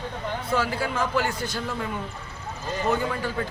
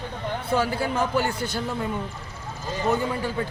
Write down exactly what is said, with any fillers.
So అందుకని మా police స్టేషన్లో మేము భోగి మంటలు పెట్టుకున్నాం.